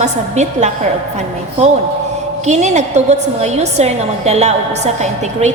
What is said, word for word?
sa BitLocker ug Find My Phone. Kini nagtugot sa mga user nga magdala og usa ka integrated